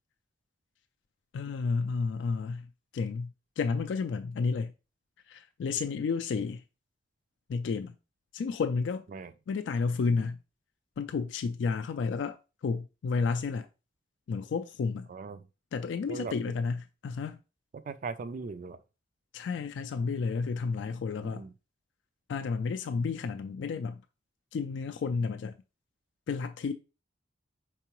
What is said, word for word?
เออเออเออเจ๋งอย่างนั้นมันก็จะเหมือนอันนี้เลย Resident Evil สี่ในเกมอะซึ่งคนมันก็ไม่ไม่ได้ตายแล้วฟื้นนะมันถูกฉีดยาเข้าไปแล้วก็ถูกไวรัสเนี่ยแหละเหมือนควบคุมอ่ะอ๋อแต่ตัวเองก็มีสมันแบบติเหมือนกันนะอ่ะฮะก็คล้ายๆซอมบี้หรือเปล่าใช่คล้ายซอมบี้เลยก็คือทำร้ายคนแล้วก็อืมอ่าแต่มันไม่ได้ซอมบี้ขนาดนั้นไม่ได้แบบกินเนื้อคนแต่มันจะเป็นลัทธิ